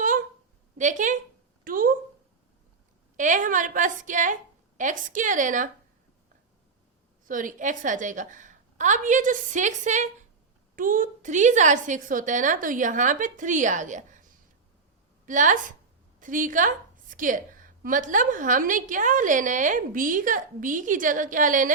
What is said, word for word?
देखें टू ए हमारे पास क्या है, एक्स स्क्वायर है ना, सॉरी एक्स आ जाएगा। अब ये जो सिक्स है, टू थ्री जार सिक्स होता है ना, तो यहाँ पे थ्री आ गया प्लस थ्री का स्क्वायर। मतलब हमने क्या लेना है, बी का बी की जगह क्या लेना है,